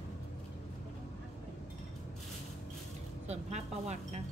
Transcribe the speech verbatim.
ส่วนภาพประวัตินะ